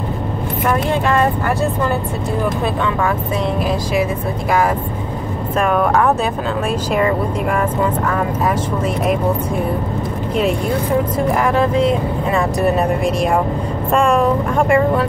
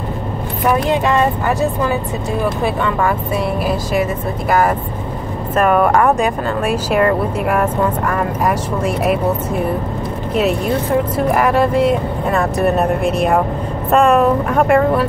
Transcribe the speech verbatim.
So yeah guys, I just wanted to do a quick unboxing and share this with you guys. So I'll definitely share it with you guys once I'm actually able to get a use or two out of it, and I'll do another video. So I hope everyone's